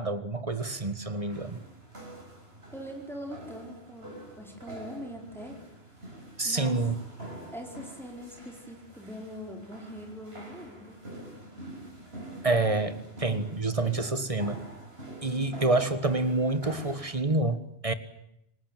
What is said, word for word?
alguma coisa assim, se eu não me engano. Eu lembro dela lutando com, acho que é um homem até. Sim. Essa cena específica dela morrendo, eu não lembro. É, tem justamente essa cena. E eu acho também muito fofinho é,